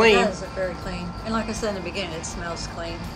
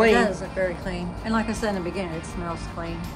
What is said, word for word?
Clean. It does, it's very clean. And like I said in the beginning, it smells clean.